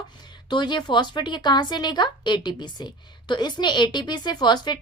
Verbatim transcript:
तो ये फॉस्फेट ये कहाँ से लेगा, एटीपी से। तो इसने एटीपी से फॉस्फेट